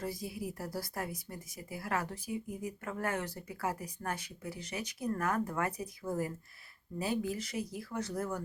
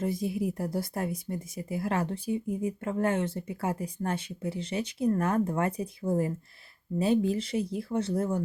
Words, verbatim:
розігріта до ста вісімдесяти градусів і відправляю запікатись наші пиріжечки на двадцять хвилин. Не більше, їх важливо